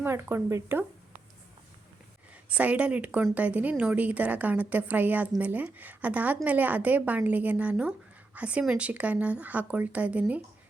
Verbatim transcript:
ಮಾಡ್ಕೊಂಡ್ಬಿಟ್ಟು ಸೈಡಲ್ಲಿ ಇಟ್ಕೊಳ್ತಾ ಇದ್ದೀನಿ. ನೋಡಿ ಈ ಥರ ಕಾಣುತ್ತೆ ಫ್ರೈ ಆದಮೇಲೆ. ಅದಾದಮೇಲೆ ಅದೇ ಬಾಣಲಿಗೆ ನಾನು ಹಸಿಮೆಣ್ಸಿಕಾಯನ್ನ ಹಾಕ್ಕೊಳ್ತಾ ಇದ್ದೀನಿ.